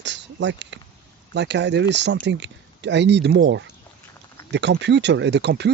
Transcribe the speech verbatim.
like like I, there is something I need more. The computer, the computer